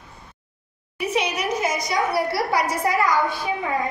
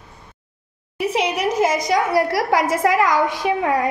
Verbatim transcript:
ഇത് ചെയ്തതിന് ശേഷം നിങ്ങൾക്ക് പഞ്ചസാര ആവശ്യമായി